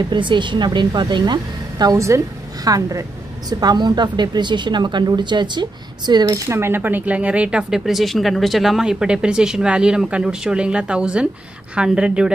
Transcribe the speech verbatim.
depreciation அப்படினு பாத்தீங்கன்னா one hundred. So amount of depreciation நம்ம கண்டுபிடிச்சாச்சு. So இத வச்சு நம்ம என்ன பண்ணிக்கலாங்க, rate of depreciation கண்டுபிடிச்சலாமா. இப்போ depreciation value நம்ம கண்டுபிடிச்சோம் இல்லைங்களா, one thousand one hundred